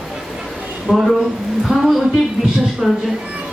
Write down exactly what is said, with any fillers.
বড় ধর্ম ওইটাই বিশ্বাস করে যে